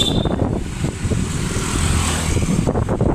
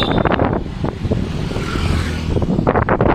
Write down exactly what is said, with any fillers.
(no speech)